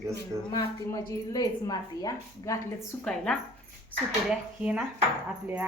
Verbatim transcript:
माती म्हणजे लयच माती या घातल्यात सुकायला सुकड्या हे ना आपल्या